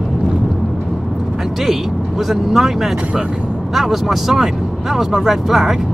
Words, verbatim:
And D was a nightmare to book. That was my sign. That was my red flag.